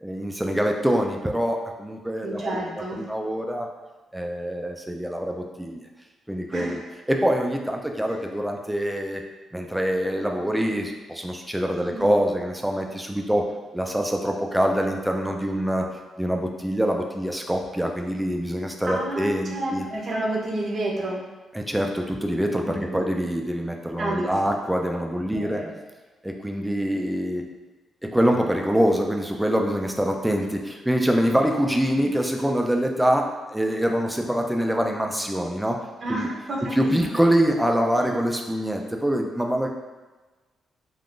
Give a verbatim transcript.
ehm, iniziano i gavettoni, però comunque Sì, la la certo. prima ora, ehm, sei lì a lavrabottiglie, quindi quello. E poi ogni tanto è chiaro che durante mentre lavori s possono succedere delle Mh-mh. cose, che ne so, metti subito la salsa troppo calda all'interno di un di una bottiglia, la bottiglia scoppia, quindi lì bisogna stare Ah, certo, attenti. perché erano bottiglie di vetro. Eh certo, è tutto di vetro perché poi devi devi metterlo Ah, giusto. nell'acqua, devono È vero. bollire e quindi e quello è un po' pericoloso, quindi su quello bisogna stare attenti. Quindi c'erano i vari cugini che a seconda dell'età e erano separati nelle varie mansioni, no, quindi Ah, ho i più capito. piccoli a lavare con le spugnette, poi man mano